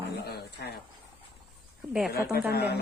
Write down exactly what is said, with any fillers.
เออใช่ครับแบบเขาต้องการแบบ